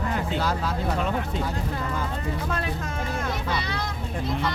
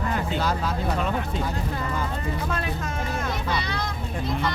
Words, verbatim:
ห้าสิบร้านร้านที่ว่าร้านหกสิบร้านที่คุณสามารถเข้ามาเลยค่ะ